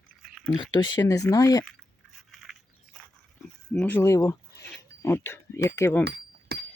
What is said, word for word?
Хто ще не знає, можливо, от яке вам